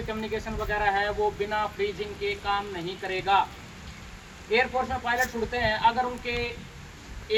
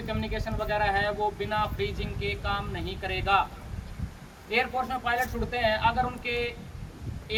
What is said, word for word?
Communication वगैरह है वो बिना फ्रीजिंग के काम नहीं करेगा। एयरफोर्स में पायलट्स उड़ते हैं, अगर उनके